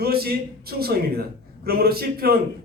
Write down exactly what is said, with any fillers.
그것이 충성입니다. 그러므로 시편